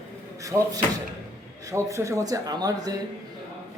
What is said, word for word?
সবশেষে সবশেষে হচ্ছে আমার যে